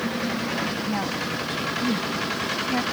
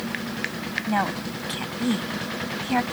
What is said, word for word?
No, can't eat. Careful.